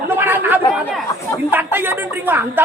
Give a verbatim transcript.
இந்த அட்டை ஏடுன்றீங்க அந்த